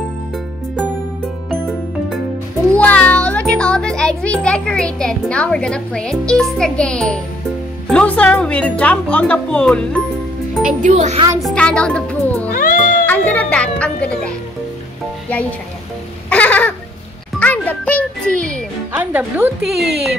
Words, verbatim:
Wow, look at all the eggs we decorated. Now we're gonna play an Easter game. Loser will jump on the pool and do a handstand on the pool. I'm good at that. I'm good at that. Yeah, you try it. I'm the pink team. I'm the blue team.